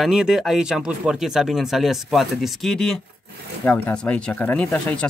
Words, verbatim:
cărănidă. Aici am pus portița, bineînțeles, poate deschide. Ia uitați-vă aici cărănida și aici